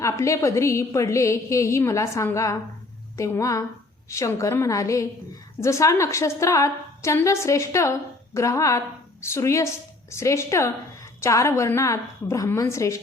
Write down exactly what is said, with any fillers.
आपले पदरी पडले हेही मला सांगा. तेव्हा शंकर म्हणाले, जसा नक्षत्रात चंद्रश्रेष्ठ, ग्रहात सूर्यश्रेष्ठ, चार वर्णात ब्राह्मण श्रेष्ठ.